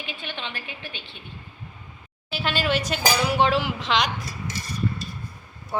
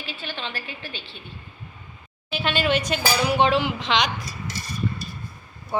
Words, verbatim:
গেছিল তোমাদেরকে একটু দেখিয়ে দিই। এখানে রয়েছে গরম গরম ভাত,